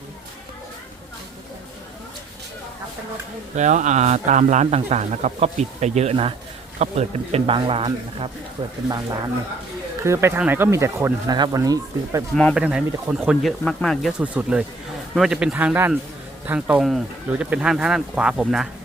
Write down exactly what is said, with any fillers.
แล้วตามร้านต่างๆนะครับก็ปิดไปเยอะนะก็เปิดเป็นเป็นบางร้านนะครับเปิดเป็นบางร้านเนี่ยคือไปทางไหนก็มีแต่คนนะครับวันนี้คือไปมองไปทางไหนมีแต่คนคนเยอะมากๆเยอะสุดๆเลยไม่ว่าจะเป็นทางด้านทางตรงหรือจะเป็นทางทางด้านขวาผมนะ